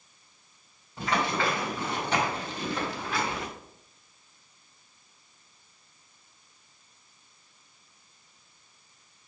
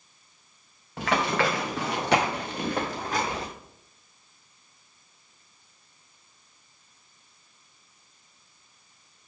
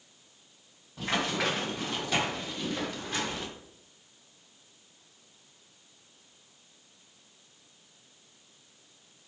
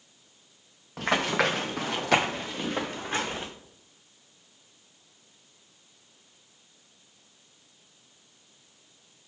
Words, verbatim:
(no speech)